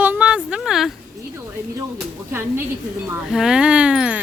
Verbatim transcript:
Olmaz değil mi? İyi de o Emine oluyor. O kendine getirdi mağara. He.